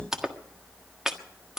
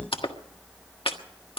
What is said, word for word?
(no speech)